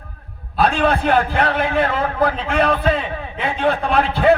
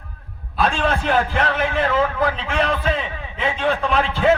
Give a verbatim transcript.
આદિવાસી હથિયાર લઈને રોડ પર નીકળી આવશે એ દિવસ તમારી ખેર